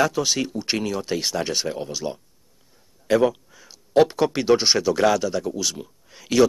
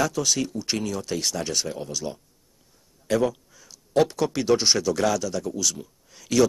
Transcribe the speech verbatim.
zato si učinio te i snađe sve ovo zlo. Evo, opkopi dođoše do grada da ga uzmu i